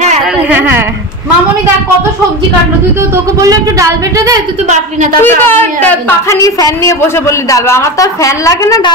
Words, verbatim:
হ্যাঁ মামনি দেখ কত সবজি কাটলো, তুই তো তোকে বললি একটু ডাল বেটে দে, তুই তো বাটলি না, তারপর পাখা নিয়ে ফ্যান নিয়ে বসে বললি ডাল, আমার তো আর ফ্যান লাগে না।